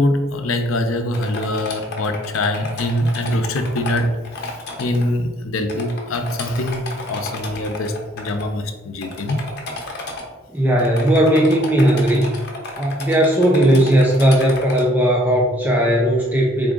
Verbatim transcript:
Food like gajar ko halwa, hot chai, in, and roasted peanut in Delhi are something awesome near the Jama Masjid. You know? Yeah, yeah, you are making me hungry. Uh, they are so delicious. Gajar ka halwa, hot chai, roasted peanut.